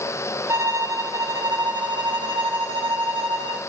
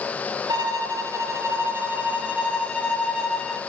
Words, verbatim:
(no speech)